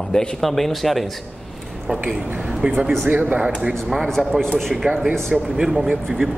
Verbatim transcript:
Nordeste e também no cearense. Ok. O Ivan Bezerra, da Rádio Verdes Mares, após sua chegada, esse é o primeiro momento vivido